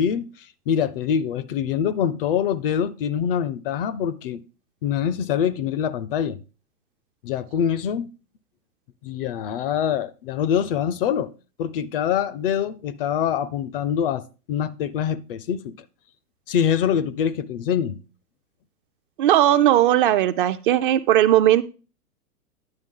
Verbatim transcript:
Mira, te digo, escribiendo con todos los dedos tienes una ventaja porque no es necesario que mires la pantalla. Ya con eso, ya, ya los dedos se van solos, porque cada dedo está apuntando a unas teclas específicas. Si es eso lo que tú quieres que te enseñe. No, no, la verdad es que por el momento